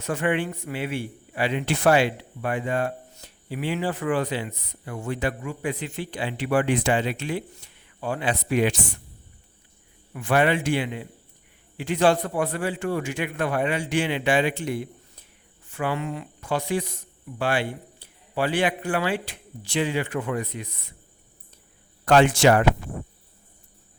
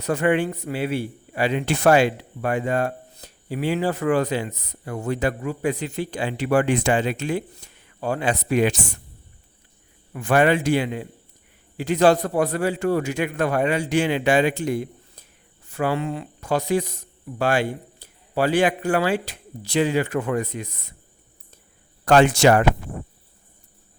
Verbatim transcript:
Sufferings may be identified by the immunofluorescence with the group-specific antibodies directly on aspirates. Viral D N A. It is also possible to detect the viral D N A directly from phosis by polyacrylamide gel electrophoresis. Culture.